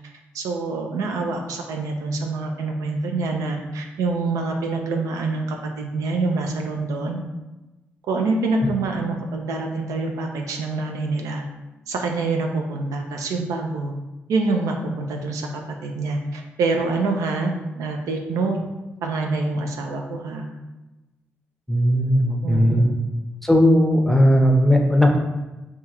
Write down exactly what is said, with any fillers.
So, naawa ako sa kanya dun sa mga kinukwento niya na yung mga pinaglumaan ng kapatid niya yung nasa London. Kung ano yung pinaglumaan mo kapag darating daw yung package ng nanay nila, sa kanya yun ang pupunta ta's yung bago, yun yung mapupunta dun sa kapatid niya. Pero ano ha, ah, take note, panganay yung asawa ko ha. Hmm, okey. Mm. So, ah, me nap